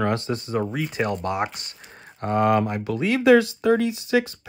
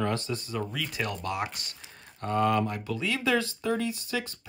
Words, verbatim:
us. This is a retail box. Um, I believe there's thirty-six